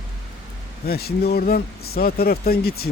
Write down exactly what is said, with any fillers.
Ha, şimdi oradan sağ taraftan git şimdi.